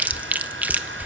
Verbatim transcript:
(no speech)